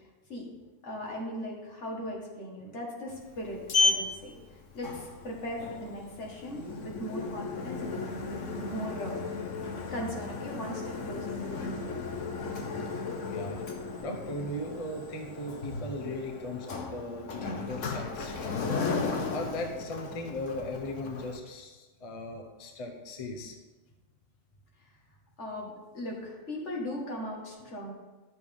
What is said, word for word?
See, uh, I mean, like, how do I explain you? That's the spirit, I would say. Let's prepare for the next session with more confidence, with more uh, concern, okay? One step closer. Yeah. Doc, do you uh, think people really comes after their science? Or that's something uh, everyone just uh, stuck says? Uh, look, people do come out strong.